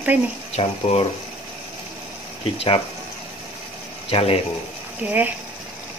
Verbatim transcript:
Apa ini? Campur kicap jalen. Oke.